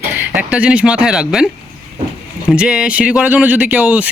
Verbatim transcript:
একটা জিনিস মাথায় রাখবেন যে সিঁড়ি করার জন্য যদি কেউ